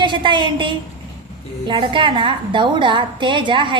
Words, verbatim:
విశేషత ఏంటి? లడకానా, దౌడ, తేజ,